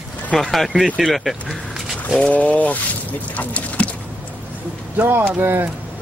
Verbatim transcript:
มานี่เลยโอ้มิดคันยอดเลย